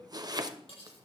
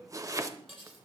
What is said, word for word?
(no speech)